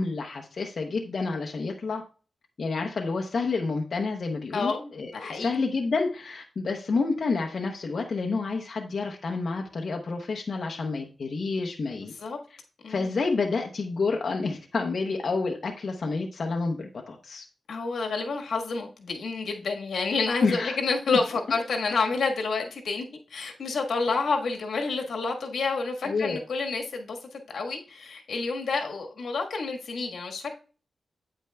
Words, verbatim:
عاملة حساسة جدًا علشان يطلع يعني عارفة اللي هو السهل الممتنع زي ما بيقولوا، آه، ده آآ حقيقي. سهل جدًا بس ممتنع في نفس الوقت، لإن هو عايز حد يعرف يتعامل معاه بطريقة professional عشان ما يتهريش ما ي بالضبط، إمم. فإزاي بدأتِ الجرأة إنِّك تعملي أول أكلة صينية سالمون بالبطاطس؟ هو غالبًا حظ مبتدئين جدًا، يعني أنا عايزة أقول لِك إن أنا لو فكّرت إن أنا أعملها دلوقتي تاني مش هاطلّعها بالجمال اللي طلّعته بيها، وأنا فاكرة إن ياه! كل الناس اتبسطت أوي اليوم ده، والموضوع كان من سنين، يعني مش فاك